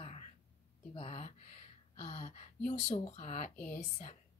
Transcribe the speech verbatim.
Diba? Uh, yung suka is